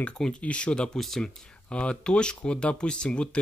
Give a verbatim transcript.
какую-нибудь еще, допустим, точку. Вот, допустим, вот